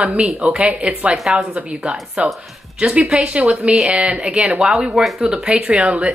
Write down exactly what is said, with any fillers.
on me, okay? It's like thousands of you guys. So just be patient with me. And again, while we work through the Patreon